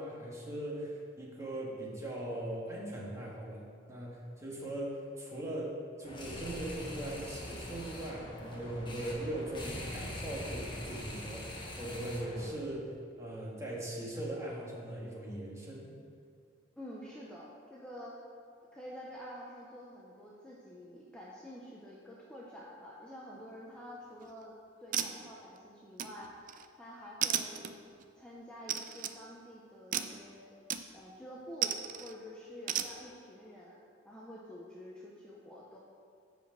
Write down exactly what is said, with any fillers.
还是一个比较安全的爱好吧。那其实除了除了就是真正出来的骑车之外，然后有很多人也有这种改造这种自行车，我觉得也是呃在骑车的爱好上的一种延伸。嗯，是的，这个可以在这爱好上做很多自己感兴趣的一个拓展吧。就像很多人他除了对改造感兴趣以外，他还会参加一些当地的一些呃俱乐部，或者是有这样一群人，然后会组织出去活动。